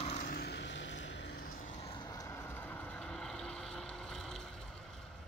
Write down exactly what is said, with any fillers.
(no speech)